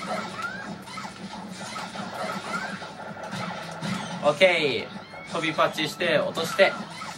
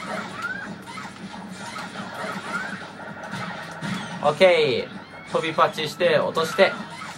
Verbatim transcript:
オッケー。飛びパッチして落として